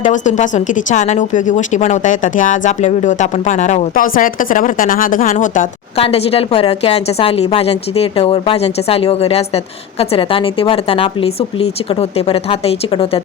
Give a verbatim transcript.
त्या वस्तूंपासून किती छान आणि उपयोगी गोष्टी बनवता येतात हे आज आपल्या व्हिडिओत आपण पाहणार आहोत। पावसाळ्यात कचरा भरताना हात घाण होतात। कांद्याची टलफरं, केळ्यांच्या साली, भाज्यांची देठं, भाज्यांच्या साली वगैरे असतात कचऱ्यात आणि ते भरताना आपली सुपली चिकट होते, परत हातही चिकट होतात।